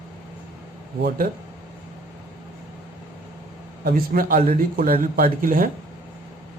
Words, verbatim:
Water. अब इसमें already colloidal particle है,